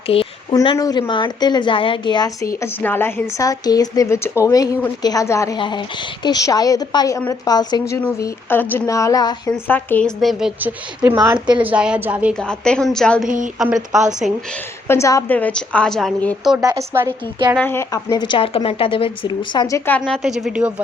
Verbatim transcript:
ਕੇ ਉਹਨਾਂ ਨੂੰ ਰਿਮਾਂਡ 'ਤੇ ਲਿਜਾਇਆ ਗਿਆ ਸੀ। ਅਜਨਾਲਾ ਹਿੰਸਾ ਕੇਸ ਦੇ ਵਿੱਚ ਉਵੇਂ ਹੀ ਹੁਣ ਕਿਹਾ ਜਾ ਰਿਹਾ ਹੈ ਕਿ ਸ਼ਾਇਦ ਭਾਈ ਅੰਮ੍ਰਿਤਪਾਲ ਸਿੰਘ ਜੀ ਨੂੰ ਵੀ ਅਜਨਾਲਾ ਹਿੰਸਾ ਕੇਸ ਦੇ ਵਿੱਚ ਰਿਮਾਂਡ 'ਤੇ ਲਿਜਾਇਆ ਜਾਵੇਗਾ ਅਤੇ ਹੁਣ ਜਲਦ ਹੀ ਅੰਮ੍ਰਿਤਪਾਲ ਸਿੰਘ ਪੰਜਾਬ ਦੇ ਵਿੱਚ ਆ ਜਾਣਗੇ। ਤੁਹਾਡਾ ਇਸ ਬਾਰੇ ਕੀ ਕਹਿਣਾ ਹੈ? ਆਪਣੇ ਵਿਚਾਰ ਕਮੈਂਟਾਂ ਦੇ ਵਿੱਚ ਜ਼ਰੂਰ ਸਾਂਝੇ ਕਰਨਾ ਅਤੇ ਜੇ ਵੀਡੀਓ